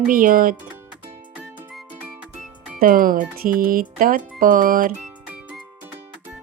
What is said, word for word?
તબિયત. ત થી તત્પર.